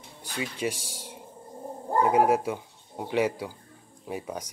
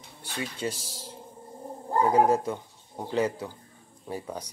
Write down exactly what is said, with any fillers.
switches. Maganda to, kompleto. May passive.